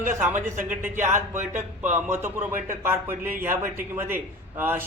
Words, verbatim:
सामाजिक संघटनेची आज बैठक महत्त्वपूर्ण बैठक पार पडली। ह्या बैठकीमध्ये